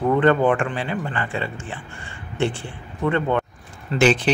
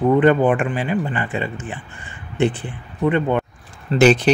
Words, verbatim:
पूरा बॉर्डर मैंने बना के रख दिया। देखिए पूरे बॉर्डर देखिए